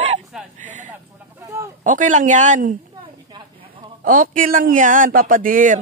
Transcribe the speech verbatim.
Okay lang yan. Okay lang yan, Papa Dear.